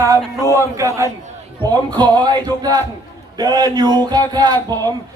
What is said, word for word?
ตามร่วมกันผมขอให้ทุกท่านเดินอยู่ข้างๆผม